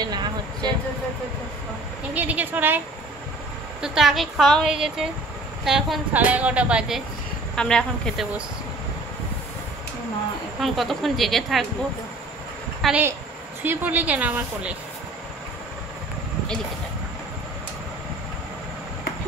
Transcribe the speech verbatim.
না হচ্ছে দেখি এদিকে ছড়ায় তো তো আগে খাওয়া হয়ে গেছে তা এখন সাড়ে এগারোটা বাজে আমরা এখন খেতে বসছি এখন কতক্ষণ জেগে থাকবো আরে শুয়ে পড়লি কেন আমার কোলে এদিকে